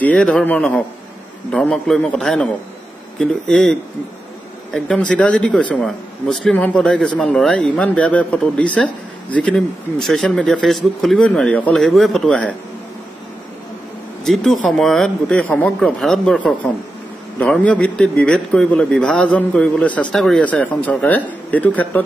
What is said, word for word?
যিয়ে ধৰ্ম নহওক ধৰ্মক লৈ মই কথাই নকওঁ কিন্তু এই একদম সিধা যদি কৈছো মই মুছলিম সম্প্ৰদায় কিছুমান লৰাই ইমান বেয়া বেয়া ফটো দিছে যিখিনি সোশ্যাল মিডিয়া ফেসবুক খুলিবই নোৱাৰি অকল হেবুৱে ফটো আহে যিটো সময়ত গোটেই সমগ্ৰ ভাৰতবৰ্ষখন ধৰ্মীয় ভিত্তিত বিভেদ কৰিবলৈ বিভাজন কৰিবলৈ চেষ্টা কৰি আছে এখন চৰকাৰে হেতু ক্ষেত্ৰত